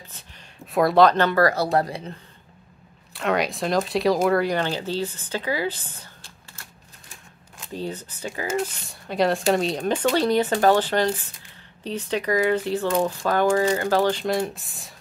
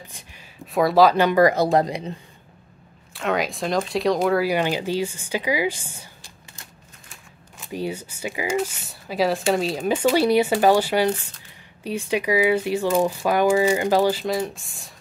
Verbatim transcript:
for lot number eleven. All right, so no particular order, you're going to get these stickers. These stickers. Again, it's going to be miscellaneous embellishments. These stickers, these little flower embellishments.